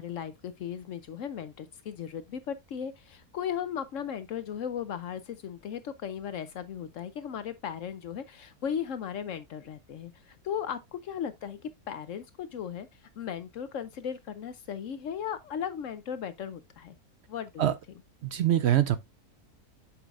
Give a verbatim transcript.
Life के phase में जो है मेंटर्स की ज़रूरत भी पड़ती है। कोई हम अपना मेंटर जो है वो बाहर से चुनते हैं, तो कई बार ऐसा भी होता है कि हमारे पेरेंट जो है वही हमारे मेंटर रहते हैं। तो आपको क्या लगता है कि पेरेंट्स को जो है मेंटर कंसिडर करना सही है या अलग मेंटर बेटर होता है? What do you a, think? जी, मैं कहना चाहूँ